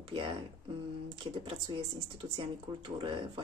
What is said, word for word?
kiedy pracuję z instytucjami kultury,